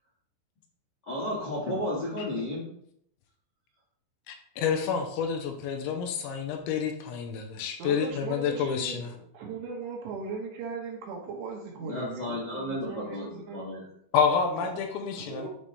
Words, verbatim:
آقا کاپو بازی کنیم. عرفان خودت و پدرام و ساینا برید پایین داداش، برید من دکو بچینم. کونه ما پاره میکردیم کاپو بازی کنیم. نه ساینا نمیخواد بازی کنه. آقا من دکو میچینم.